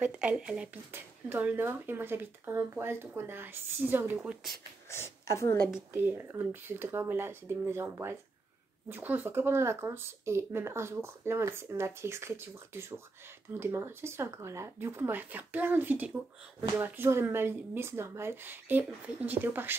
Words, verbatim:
En fait, elle, elle habite dans le nord et moi j'habite à Amboise, donc on a six heures de route. Avant on habitait, on habitait sur le terrain, mais là c'est déménagé à Amboise. Du coup on se voit que pendant les vacances et même un jour. Là on a fait exprès de se voir deux jours. Donc demain je suis encore là. Du coup on va faire plein de vidéos. On aura toujours les mêmes avis, mais c'est normal. Et on fait une vidéo par